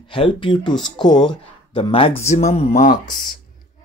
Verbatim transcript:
help you to score the maximum marks.